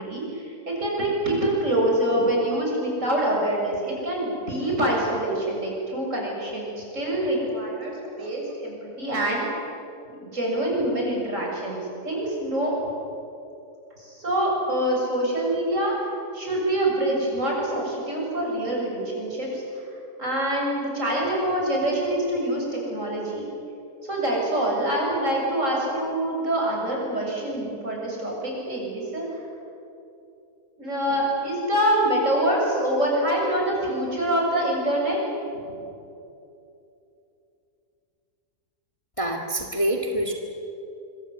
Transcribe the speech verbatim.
It can bring people closer when used without awareness. It can deep isolation, like true connection still requires space, empathy, and genuine human interactions. Things no so uh, social media should be a bridge, not a substitute for real relationships. And the challenge of our generation is to use technology. So that's all. I would like to ask you the other question for this topic is uh, is the metaverse overhyped or the future of the internet? That's a great question.